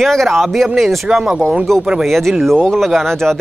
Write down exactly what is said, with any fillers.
अगर आप भी अपने इंस्टाग्राम अकाउंट के ऊपर भैया जी लोग लगाना चाहते